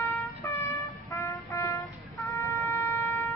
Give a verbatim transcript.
(no speech)